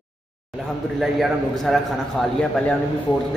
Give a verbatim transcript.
अल्हम्दुलिल्लाह यार हम लोग सारा खाना खा लिया। पहले हमने भी फोर्थ